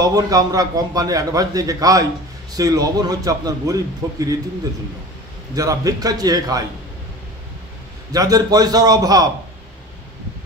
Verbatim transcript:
লবণকে আমরা company advance দেখে খাই, সেই লবণ হচ্ছে আপনার গরিব ফকির এতিমদের জন্য, যারা ভিক্ষা চেয়ে খায়, যাদের পয়সার অভাব।